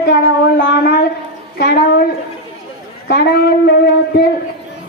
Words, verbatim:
கடவுள், ஆனால் கடவுள் கடவுள்